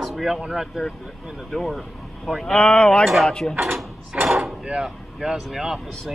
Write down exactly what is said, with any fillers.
So we got one right there in the door pointing. Oh, I got you. So, yeah, guys in the office.